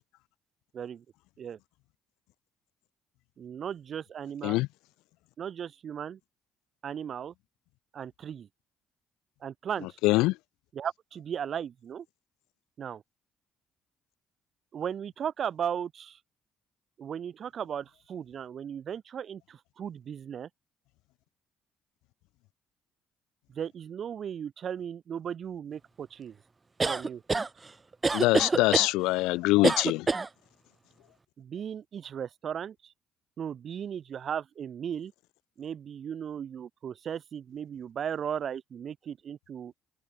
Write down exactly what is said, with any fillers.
Very good. Yes. Not just animal, Okay. not just human, animal, and trees and plant. Okay. They happen to be alive, you know. Now, when we talk about when you talk about food now, when you venture into food business, there is no way you tell me nobody will make purchase from you. That's that's true. I agree with you. Being it restaurant, no, being it you have a meal, maybe you know you process it, maybe you buy raw rice, you make it into